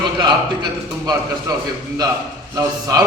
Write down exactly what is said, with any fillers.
ಆರ್ಥಿಕತೆ ತುಂಬ ಕಷ್ಟವಾಗಿರೋದ್ರಿಂದ ನಾವು ಸಾವಿರ